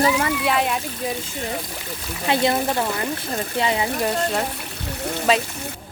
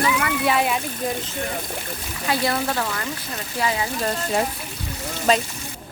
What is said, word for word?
O zaman diğer yerde görüşürüz. Ha yanında da varmış. Evet diğer yerde görüşürüz. Bye.